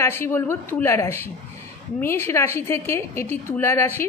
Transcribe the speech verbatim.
রাশি বলবো তুলা রাশি। মেষ রাশি থেকে এটি তুলা রাশির